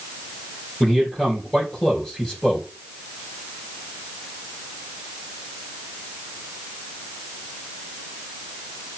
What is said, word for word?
When he had come quite close, he spoke.